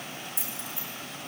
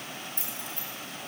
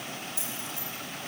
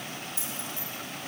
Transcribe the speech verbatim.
(no speech)